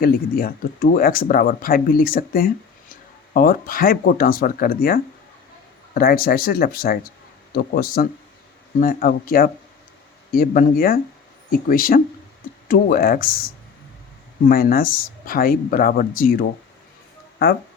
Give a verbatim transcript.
के लिख दिया तो टू एक्स बराबर फाइव भी लिख सकते हैं, और फाइव को ट्रांसफ़र कर दिया राइट साइड से लेफ़्ट साइड। तो क्वेश्चन में अब क्या ये बन गया equation, to x minus five बराबर जीरो। अब